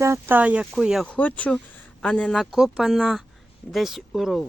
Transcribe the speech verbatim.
Та, яку я хочу, а не накопана десь у рові.